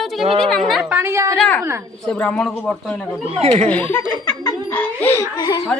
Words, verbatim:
से ब्राह्मण को वर्तमान कर